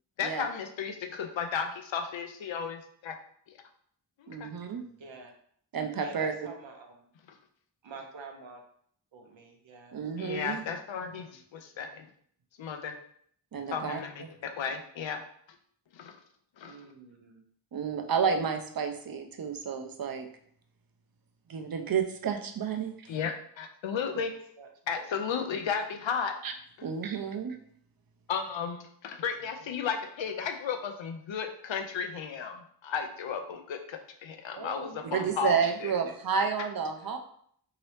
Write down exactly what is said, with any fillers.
That's yeah. how Mister used to cook like donkey sawfish. He always, that, yeah. Okay. Mm-hmm. Yeah. And pepper. Yeah, that's how my, um, my grandma taught me, yeah. Mm-hmm. Yeah, that's how he was saying. His mother taught him to make it that way, yeah. Mm, I like mine spicy too, so it's like, give it a good Scotch bonnet. Yep, absolutely. Absolutely, you gotta be hot. Mm-hmm. Um, Brittany, I see you like a pig. I grew up on some good country ham. I grew up on good country ham. I was a What did you say? I grew up high on the hop?